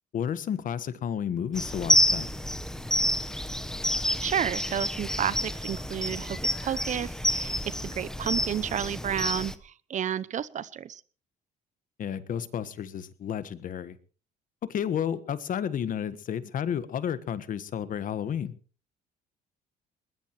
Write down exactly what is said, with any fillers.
What are some classic Halloween movies to watch then? Sure. So some classics include Hocus Pocus, It's the Great Pumpkin, Charlie Brown, and Ghostbusters. Yeah, Ghostbusters is legendary. Okay, well, outside of the United States, how do other countries celebrate Halloween?